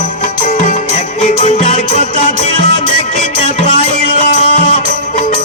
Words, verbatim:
একটি ঘন্টার কথা ছিল দেখিতে পাইল